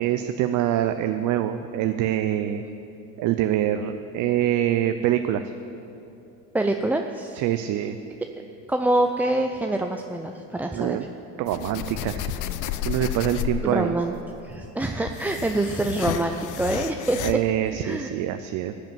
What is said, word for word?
este tema, el nuevo, el de, el de ver eh, películas. ¿Películas? Sí, sí, ¿Cómo qué género más o menos para saber? románticas. Uno se pasa el tiempo ahí. Románticas. Entonces eres romántico, ¿eh? Eh, sí, sí, así es.